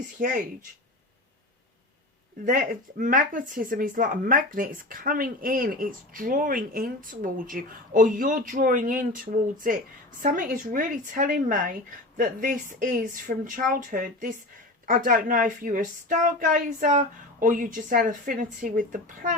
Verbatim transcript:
It's huge. That magnetism is like a magnet. It's coming in. It's drawing in towards you, or you're drawing in towards it. Something is really telling me that this is from childhood. This, I don't know if you're a stargazer or you just had affinity with the planet.